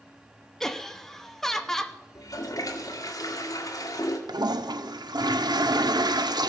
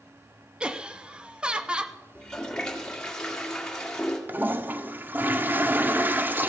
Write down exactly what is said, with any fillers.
(no speech)